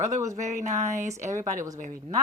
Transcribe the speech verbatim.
brother was very nice. Everybody was very